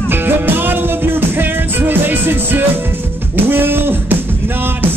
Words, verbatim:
The model of your parents' relationship will not